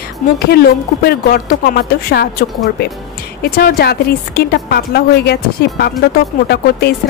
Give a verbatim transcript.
মুখের লোমকূপের গর্ত কমাতেও সাহায্য করবে। এছাড়াও যাদের স্কিনটা পাতলা হয়ে গেছে সেই পাতলা ত্বক মোটা করতে এই